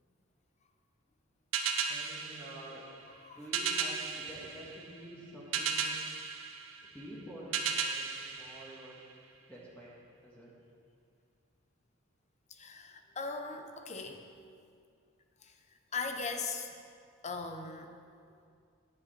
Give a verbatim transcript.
And uh, do you have is there, there can be something deep or just something small or that's fine as well. Um, okay. I guess um